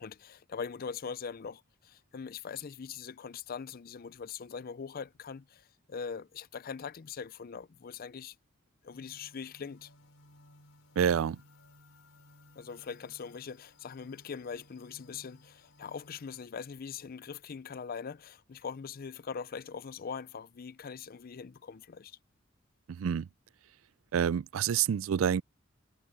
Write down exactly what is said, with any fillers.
Und da war die Motivation sehr im Loch. Ähm, ich weiß nicht, wie ich diese Konstanz und diese Motivation, sage ich mal, hochhalten kann. Äh, ich habe da keine Taktik bisher gefunden, obwohl es eigentlich irgendwie nicht so schwierig klingt. Ja. Also vielleicht kannst du irgendwelche Sachen mir mitgeben, weil ich bin wirklich so ein bisschen, ja, aufgeschmissen. Ich weiß nicht, wie ich es in den Griff kriegen kann alleine und ich brauche ein bisschen Hilfe, gerade auch vielleicht ein offenes Ohr einfach. Wie kann ich es irgendwie hinbekommen vielleicht? Mhm. Ähm, was ist denn so dein